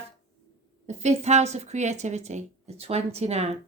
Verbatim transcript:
the fifth house of creativity, the twenty-nine.